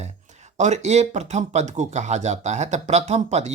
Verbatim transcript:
और ए प्रथम पद को कहा जाता है। तो प्रथम पद